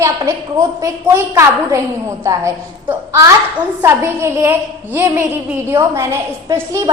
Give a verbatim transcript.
अपने क्रोध पे कोई काबू नहीं होता है। तो आज उन सभी के लिए ये मेरी वीडियो मैंने स्पेशली